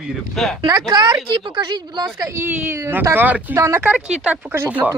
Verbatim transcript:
На карті покажіть, будь ласка, і на так, карті? Да, на карті і так покажіть.